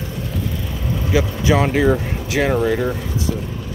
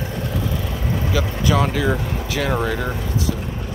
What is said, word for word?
Got the John Deere generator. It's a